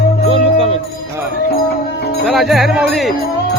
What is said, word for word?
दोन मुक्कामी. चला जय हर माऊली.